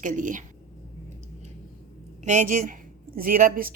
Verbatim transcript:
के लिए मैं जी ज़ीरा बिस्किट